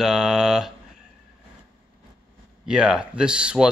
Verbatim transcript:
uh, yeah, this was